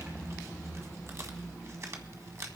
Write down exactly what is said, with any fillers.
(no speech)